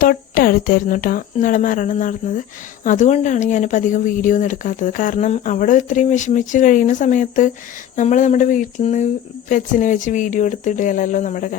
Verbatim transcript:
തൊട്ടടുത്തായിരുന്നു കേട്ടോ ഇന്നലെ മരണം നടന്നത്. അതുകൊണ്ടാണ് ഞാനിപ്പോൾ അധികം വീഡിയോ ഒന്നും എടുക്കാത്തത്. കാരണം അവിടെ ഇത്രയും വിഷമിച്ച് കഴിയുന്ന സമയത്ത് നമ്മൾ നമ്മുടെ വീട്ടിൽ നിന്ന് പെറ്റ്സിനെ വെച്ച് വീഡിയോ എടുത്തിടുകയല്ലോ നമ്മുടെ